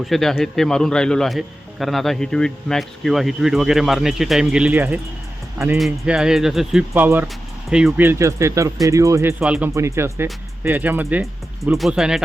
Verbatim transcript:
औषधे आहेत ते मारून राहिलेलो आहे, कारण आता हिटवीड मॅक्स किंवा हिटवीड वगैरे मारण्याची टाईम गेलेली आहे. आणि हे आहे जसं स्वीप पॉवर हे यू पी एलचे असते, तर फेरिओ हे स्वाल कंपनीचे असते. तर याच्यामध्ये ग्लुकोसायनेट